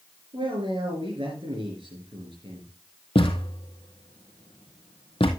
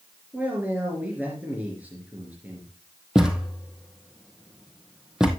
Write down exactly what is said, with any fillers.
Well now, leave that to me, said Coonskin.